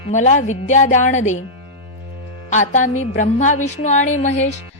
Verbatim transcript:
मला विद्यादान दे. आता मी ब्रह्मा विष्णू आणि महेश